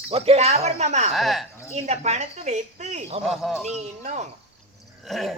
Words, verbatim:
okay மாமா இந்த பணத்தை வைத்து நீ இன்னும்